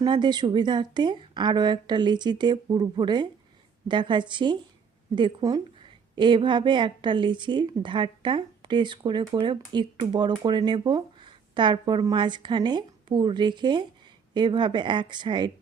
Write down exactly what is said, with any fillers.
আপনাদের সুবিধার্থে আরও একটা লিচিতে পুর ভরে দেখাচ্ছি। দেখুন, এইভাবে একটা লিচির ধারটা প্রেস করে করে একটু বড় করে নেব। তারপর মাঝখানে পুর রেখে এভাবে এক সাইড